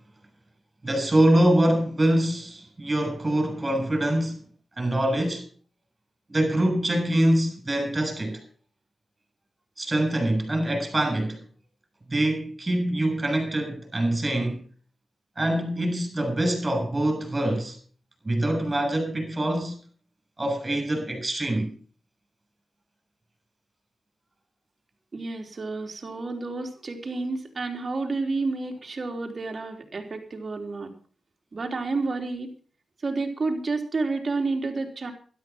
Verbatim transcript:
The solo work builds your core confidence and knowledge. The group check ins then test it, strengthen it, and expand it. They keep you connected and sane, and it's the best of both worlds without major pitfalls of either extreme. Yes, uh, so those check-ins and how do we make sure they are effective or not? But I am worried, so they could just uh, return into the chat